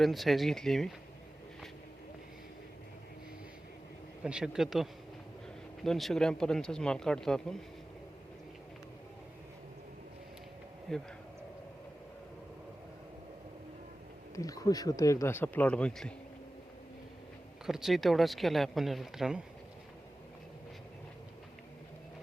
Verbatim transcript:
Size घेतली मी, पण शक्यतो दोनशे ग्रॅमपर्यंतच माल काढतो आपण. हे दिल खुश होतं एकदा असा प्लॉट बघितले. खर्चही तेवढाच केला आहे आपण मित्रांनो.